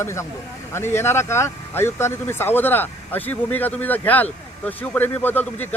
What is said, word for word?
मी सांगतो. आणि येणारा काळ आयुक्तांनी तुम्ही सावध राहा अशी भूमिका तुम्ही जर घ्याल तर शिवप्रेमीबद्दल तुमची